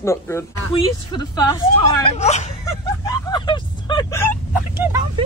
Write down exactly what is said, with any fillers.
Not good. We used for the first time. I'm so fucking happy.